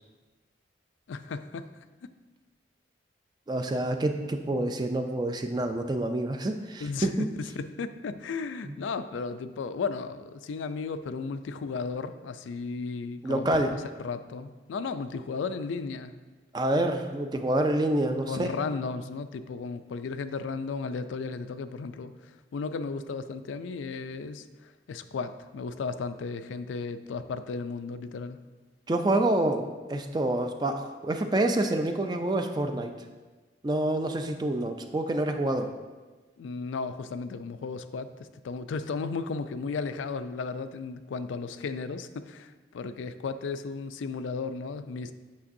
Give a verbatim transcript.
O sea, ¿qué, qué puedo decir? No puedo decir nada, no tengo amigos. No, pero tipo, bueno, sin amigos, pero un multijugador así como Local. para pasar el rato. No, no, multijugador en línea, A ver, multijugador en línea, no con sé. randoms, ¿no? Tipo con cualquier gente random, aleatoria que te toque. Por ejemplo, uno que me gusta bastante a mí es Squad. Me gusta bastante gente de todas partes del mundo, literal. Yo juego estos va, F P S, el único que juego es Fortnite. No, no sé si tú no, supongo que no eres jugador. No, justamente como juego squad, este, estamos, estamos muy como que muy alejados, la verdad, en cuanto a los géneros, porque squad es un simulador, ¿no? Mis-